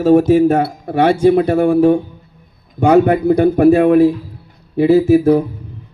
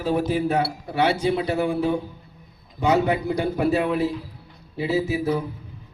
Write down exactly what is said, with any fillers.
ವತಿಯಿಂದ ರಾಜ್ಯ ಮಟ್ಟದ ಒಂದು ಬಾಲ್ ಬ್ಯಾಡ್ಮಿಂಟನ್ ಪಂದ್ಯಾವಳಿ ನಡೆಯುತ್ತಿದ್ದು